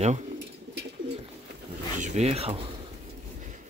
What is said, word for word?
Jo? Můžeš vyjechal.